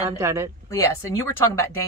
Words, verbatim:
I've done it. Yes, and you were talking about